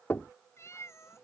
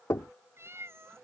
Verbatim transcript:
(no speech)